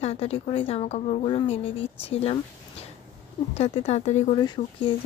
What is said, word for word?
তাড়াতাড়ি করে জামা কাপড়গুলো মেলে দিচ্ছিলাম যাতে তাড়াতাড়ি করে শুকিয়ে যায়।